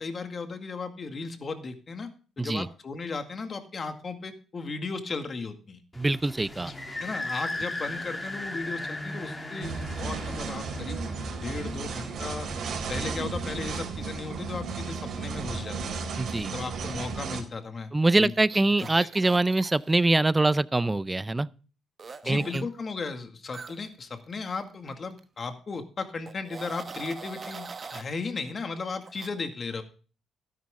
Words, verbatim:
कई बार क्या होता है कि जब आप ये रील्स बहुत देखते हैं ना, तो जब जी, आप सोने जाते हैं ना, तो आपकी आँखों पे वो वीडियोज़ चल रही होती हैं। बिल्कुल सही कहा। है ना? आँख जब बंद करते हैं तो वो वीडियोज़ चलती है, तो उससे बहुत मतलब आप करीब डेढ़ दो घंटा पहले क्या होता पहले ये सब चीज़ें नहीं होती तो आप किसी सपने में घुस जाते हैं। जी, जब आपको मौका मिलता था मैं मुझे जी। लगता है कहीं आज के ज़माने में सपने भी आना थोड़ा-सा कम हो गया है ना? जी, कहीं न कहीं बिल्कुल कम हो गया है। सपने सपने आप मतलब आपको उतना कंटेंट इधर आप क्रिएटिविटी है ही नहीं ना, मतलब आप चीज़ें देख ले रहे हो।